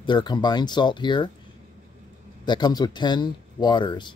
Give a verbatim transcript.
They're a combined salt here that comes with ten waters.